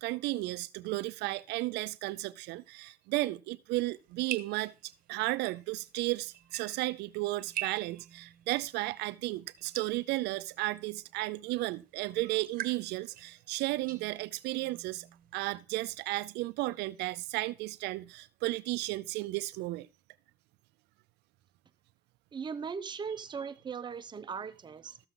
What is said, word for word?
continues to glorify endless consumption, then it will be much harder to steer s- society towards balance. That's why I think storytellers, artists, and even everyday individuals sharing their experiences are just as important as scientists and politicians in this moment. You mentioned storytellers and artists.